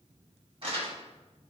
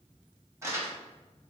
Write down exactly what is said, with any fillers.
(no speech)